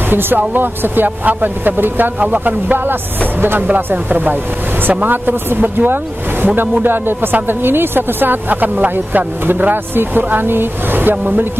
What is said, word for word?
Insya Allah setiap apa yang kita berikan Allah akan balas dengan balasan yang terbaik. Semangat terus berjuang. Mudah-mudahan dari pesantren ini suatu saat akan melahirkan generasi Qurani yang memiliki